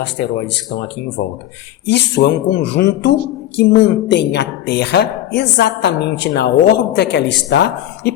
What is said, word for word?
asteroides que estão aqui em volta. Isso é um conjunto que mantém a Terra exatamente na órbita que ela está e